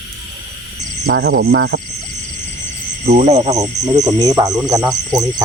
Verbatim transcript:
มาครับผมมาครับดูแน่ครับผมไม่รู้จะมีเปล่าลุ้นกันเนาะพวกนี้